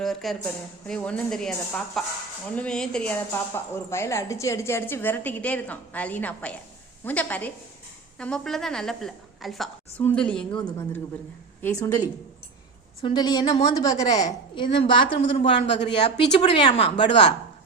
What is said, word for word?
ஒர்க்காக இருப்பாரு. அப்படியே ஒன்றும் தெரியாத பாப்பா, ஒன்றுமே தெரியாத பாப்பா ஒரு பயலை அடித்து அடித்து அடித்து விரட்டிக்கிட்டே இருக்கான் அலீனா பையன். மூஞ்சா பாரு, நம்ம பிள்ளை தான் நல்ல பிள்ளை. அல்ஃபா சுண்டலி எங்கே வந்து உட்காந்துருக்கு பாருங்க. ஏய் சுண்டலி, சுண்டலி என்ன மோந்து பார்க்குற? எதுவும் பாத்ரூம் பாத்ரூம் போகலான்னு பார்க்குறியா? பிச்சு போடுவேன். ஆமாம் படுவா.